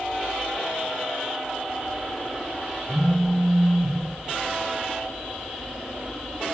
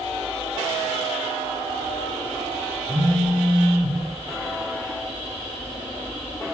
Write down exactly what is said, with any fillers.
(no speech)